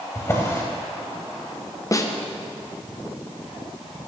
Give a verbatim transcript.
(no speech)